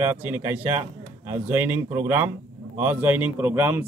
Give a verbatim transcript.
Chini kaisa joining program or joining programs